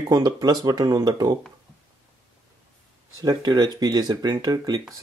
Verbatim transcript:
Click on the plus button on the top. Select your H P laser printer. Click